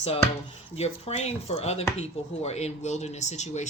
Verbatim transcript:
So you're praying for other people who are in wilderness situations.